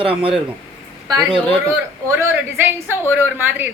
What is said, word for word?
மாதிரி இருக்கும். ஒரு ஒரு டிசைன்ஸும் ஒரு ஒரு மாதிரி